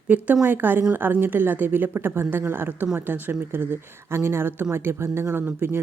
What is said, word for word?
വ്യക്തമായ കാര്യങ്ങൾ അറിഞ്ഞിട്ടില്ലാതെ വിലപ്പെട്ട ബന്ധങ്ങൾ അറുത്തുമാറ്റാൻ ശ്രമിക്കരുത്. അങ്ങനെ അറുത്തുമാറ്റിയ ബന്ധങ്ങളൊന്നും പിന്നീട്